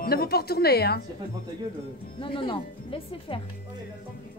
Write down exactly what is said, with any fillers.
Ne faut pas retourner, hein. Si elle fait devant ta gueule. Non, non, non. Laissez faire.